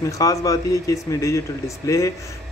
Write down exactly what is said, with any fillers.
इसमें ख़ास बात यह है कि इसमें डिजिटल डिस्प्ले है।